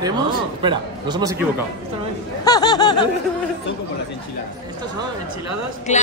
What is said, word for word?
¿Tenemos? No. Espera, nos hemos equivocado. Esto no es. Son como las enchiladas. Estos son enchiladas. Claro.